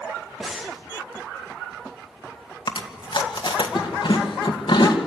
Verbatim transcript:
(no speech)